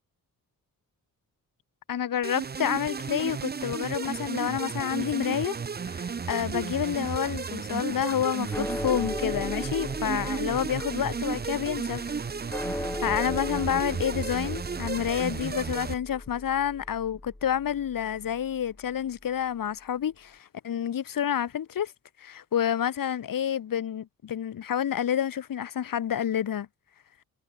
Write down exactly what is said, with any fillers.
انا جربت اعمل كلاي، وكنت بجرب مثلا لو انا مثلا عندي مرايه، أه بجيب اللي هو الصلصال ده، هو مفروض فوم كده ماشي، فاللي هو بياخد وقت وبعد كده بينشف. فانا مثلا بعمل ايه ديزاين على المرايه دي بسيبها تنشف مثلا، او كنت بعمل آه، زي تشالنج كده مع اصحابي، نجيب صوره على بنترست، ومثلا ايه بن... بنحاول نقلدها ونشوف مين احسن حد قلدها.